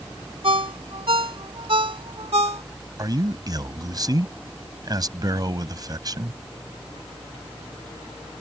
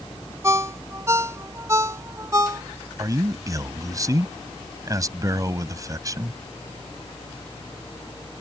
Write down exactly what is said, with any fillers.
"Are you ill, Lucy?" asked Beryl with affection.